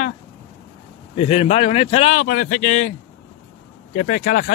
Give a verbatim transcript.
Y sin embargo, en este lado parece que, que pesca la